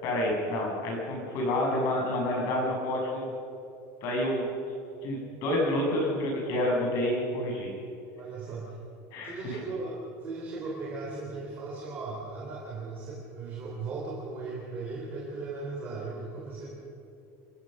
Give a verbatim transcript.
Espera aí, não. Aí fui fui lá, dei uma uma analisada no código, daí eu, em dois minutos eu descobri o que que era, mudei e corrigi. Olha só. Você já chegou, você já chegou a pegar assim que ele fala assim, ó, ana- você jo- volta o erro para ele, pede para ele analisar. E é o que aconteceu.